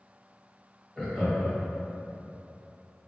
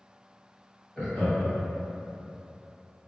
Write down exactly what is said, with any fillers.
Heeh.